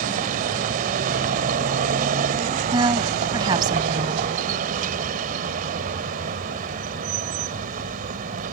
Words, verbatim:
Well, perhaps I will.